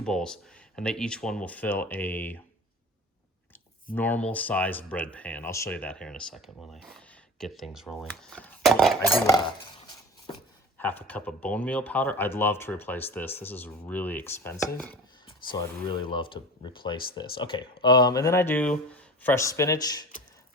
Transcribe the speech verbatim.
bowls, and they each one will fill a normal sized bread pan. I'll show you that here in a second when I get things rolling. I do a half a cup of bone meal powder. I'd love to replace this. This is really expensive, so I'd really love to replace this. Okay, um, and then I do fresh spinach.